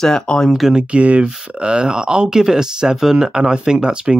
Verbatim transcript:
set, I'm going to give, uh, I'll give it a seven, and I think that's being